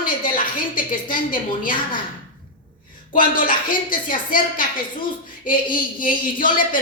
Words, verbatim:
de la gente que está endemoniada. Cuando la gente se acerca a Jesús eh, y, y, y Dios le permite